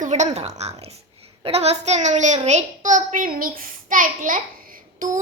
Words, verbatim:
നമുക്ക് ഇവിടെ തുടങ്ങാം ഗൈസ്. ഇവിടെ ഫസ്റ്റ് നമ്മൾ റെഡ് പർപ്പിൾ മിക്സ്ഡ് ആയിട്ടുള്ള ടു